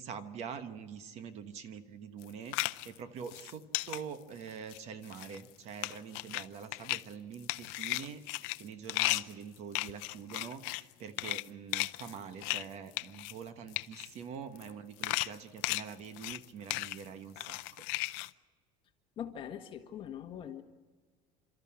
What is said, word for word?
sabbia lunghissime, dodici metri di dune, e proprio sotto eh, c'è il mare, cioè è veramente bella. La sabbia è talmente fine che nei giorni anche ventosi la chiudono perché mh, fa male, cioè vola tantissimo, ma è una di quelle spiagge che appena la vedi ti meraviglierai un sacco. Va bene, sì, come no, voglio.